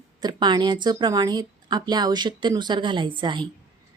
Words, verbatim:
तर पाण्याचं प्रमाण हे आपल्या आवश्यकतेनुसार घालायचं आहे.